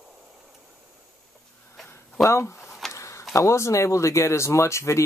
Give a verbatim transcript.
Well, I wasn't able to get as much video